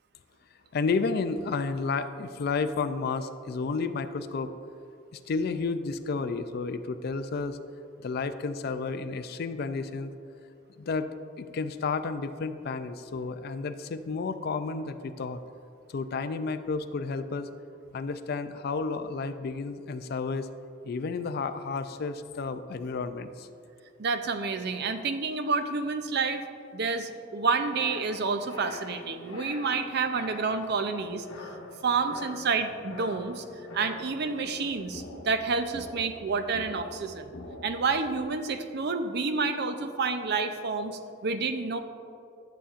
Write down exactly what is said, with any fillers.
And even in, uh, in li- if life on Mars is only microscope, it's still a huge discovery. So it would tells us the life can survive in extreme conditions, that it can start on different planets. So and that's it more common that we thought. So tiny microbes could help us understand how lo- life begins and survives even in the har- harshest uh, environments. That's amazing. And thinking about humans' life, there's one day is also fascinating. We might have underground colonies, farms inside domes, and even machines that helps us make water and oxygen. And while humans explore, we might also find life forms we didn't know